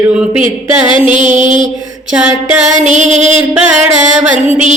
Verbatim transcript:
பித்தனே சாட்ட நீர் பட வந்தி